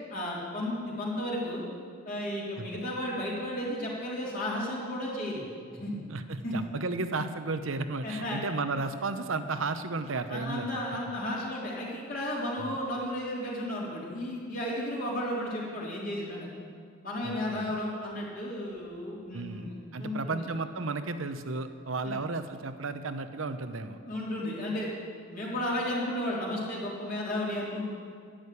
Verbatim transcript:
ఆహ్, కొం కొంతవరకు ఆహ్, ఇక మిగతా వాళ్ళు బయట వాళ్ళైతే చెప్పగలిగే సాహసం కూడా చేయరు. చెప్పగలిగే సాహసం కూడా చేయరనమాట. అంటే మన రెస్పాన్సెస్ అంత హార్ష్‌గా ఉంటాయి ఆ టైంలో. అంత అంత హార్ష్‌గా ఉంటాయి. అయితే ఇక్కడ మనము నలుగురు, ఐదుగురు కలిసి ఉన్నామనుకోండి. ఈ ఈ ఐదుగురు ఒకళ్ళు ఒకడు చెప్పుకోడు ఏం చేసినాడని. మనమే మేధావులం అన్నట్టు. హ్మ్. హ్మ్. అంటే ప్రపంచం మొత్తం మనకే తెలుసు. వాళ్ళెవరు అసలు చెప్పడానికి అన్నట్టుగా ఉంటుందేమో. ఉంటుంది. అంటే మేము కూడా అలాగే అనుకునేవాళ్ళం. నమస్తే గొప్ప మేధావి అనుకుంటూ